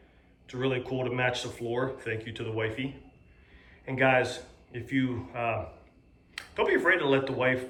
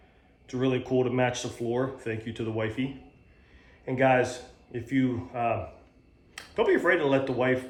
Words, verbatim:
It's really cool to match the floor. Thank you to the wifey. And guys, if you, uh, don't be afraid to let the wife